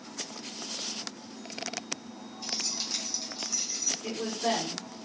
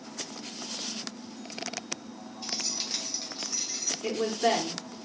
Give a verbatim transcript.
It was then